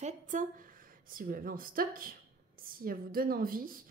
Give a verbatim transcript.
faites, si vous l'avez en stock, si elle vous donne envie.